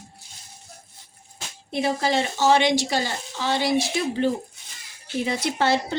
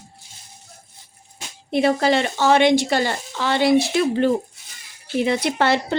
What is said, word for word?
ఇదొక colour orange colour orange to blue. ఇది వచ్చి పర్పుల్